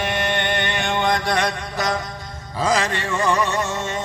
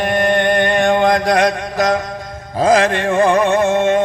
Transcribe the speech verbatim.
वदत्त Hari Om.